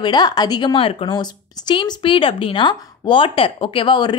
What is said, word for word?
விட அதிகமாக இருக்கணும். ஸ்டீம் ஸ்பீட் அப்படின்னா வாட்டர், ஓகேவா, ஒரு